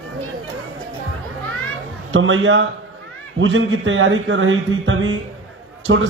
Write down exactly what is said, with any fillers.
तो मैया पूजन की तैयारी कर रही थी, तभी छोटे